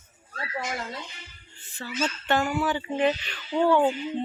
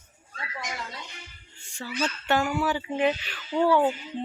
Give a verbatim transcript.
சமத்தனமா இருக்குங்க. ஓ